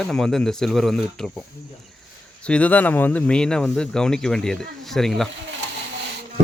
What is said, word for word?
நம்ம வந்து இந்த சில்வர் வந்து விட்டுருப்போம். ஸோ இதுதான் நம்ம வந்து மெயினாக வந்து கவனிக்க வேண்டியது. சரிங்களா?